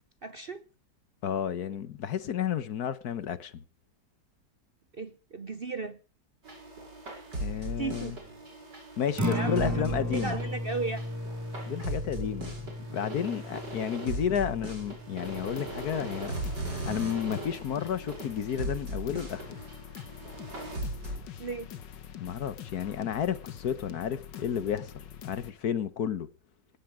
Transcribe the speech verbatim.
اكشن. اه يعني بحس ان احنا مش بنعرف نعمل اكشن. ايه، الجزيرة. تيتو. آه، ماشي بس يا دول عم، افلام بعيد قديمة. عنك قوي يعني. دول حاجات قديمة. بعدين آه، يعني الجزيرة انا لم- يعني هقول لك حاجة يعني، انا ما فيش مرة شفت الجزيرة ده من اوله لاخره. ليه؟ ما اعرفش يعني، انا عارف قصته، انا عارف ايه اللي بيحصل، عارف الفيلم كله.